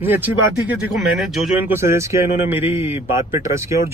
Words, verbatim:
नहीं अच्छी बात थी कि देखो मैंने जो जो इनको सजेस्ट किया इन्होंने मेरी बात पे ट्रस्ट किया और